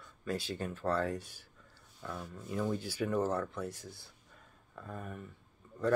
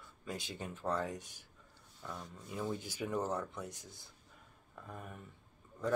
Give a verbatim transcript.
Michigan twice. Um, you know, we just been to a lot of places. Um, but